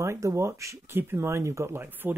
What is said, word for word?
like the watch, keep in mind you've got like forty